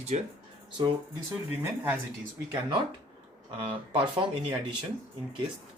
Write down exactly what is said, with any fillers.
integer, so this will remain as it is. We cannot uh, perform any addition in case